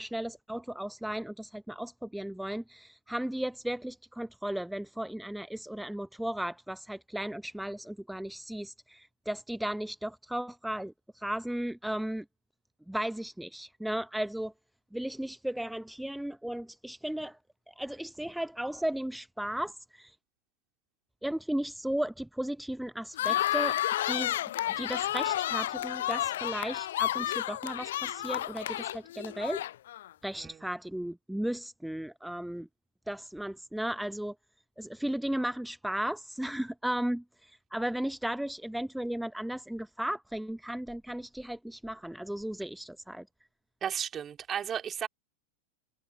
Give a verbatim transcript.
schnelles Auto ausleihen und das halt mal ausprobieren wollen, haben die jetzt wirklich die Kontrolle, wenn vor ihnen einer ist oder ein Motorrad, was halt klein und schmal ist und du gar nicht siehst, dass die da nicht doch drauf rasen, ähm, weiß ich nicht. Ne? Also will ich nicht für garantieren. Und ich finde, also ich sehe halt außer dem Spaß irgendwie nicht so die positiven Aspekte, die, die das rechtfertigen, dass vielleicht ab und zu doch mal was passiert oder die das halt generell rechtfertigen müssten, ähm, dass man es, ne, also es, viele Dinge machen Spaß, ähm, aber wenn ich dadurch eventuell jemand anders in Gefahr bringen kann, dann kann ich die halt nicht machen. Also so sehe ich das halt. Das stimmt. Also ich sage